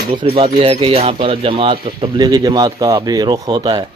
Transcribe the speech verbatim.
दूसरी बात यह है कि यहाँ पर जमात तबलीगी जमात का भी रुख होता है।